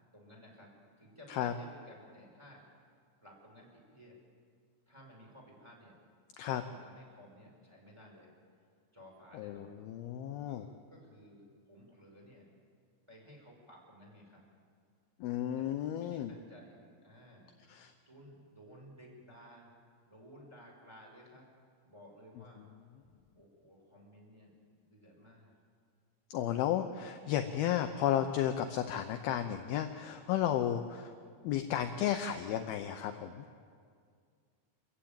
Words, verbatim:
ตรงนั้นนะครับถึงจะมีให้โปรแกรมเนี่ยถ้าปรับตรงนั้นผิดเนี่ยถ้ามันมีข้อผิดพลาดเนี่ยมันจะทำให้คอมเนี่ยใช้ไม่ได้เลยจอฟ้าแน่นอนก็คือผมเผลอเนี่ยไปให้เขาปรับตรงนั้นไงครับแต่ผมไม่ได้ตั้งใจอ่าจนโดนเด็กด่าโดนด่ากราดเลยครับบอกเลยว่าโอ้โหคอมเมนต์เนี่ยเดือดมากอ๋อแล้วอย่างเงี้ยพอเราเจอกับสถานการณ์อย่างเงี้ยว่าเรามีการแก้ไขยังไงอะครับผม